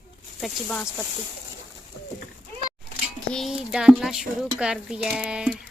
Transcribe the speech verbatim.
कच्ची बांस पत्ती। घी डालना शुरू कर दिया है।